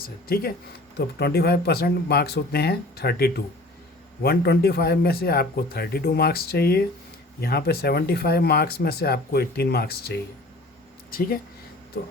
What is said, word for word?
से, ठीक है। तो ट्वेंटी फाइव परसेंट मार्क्स होते हैं thirty two, one twenty five में से आपको थर्टी टू मार्क्स चाहिए, यहाँ पे सेवेंटी फाइव मार्क्स में से आपको एटीन मार्क्स चाहिए, ठीक है। तो